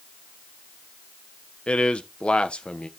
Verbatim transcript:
It is blasphemy.